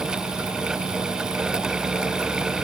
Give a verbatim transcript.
(no speech)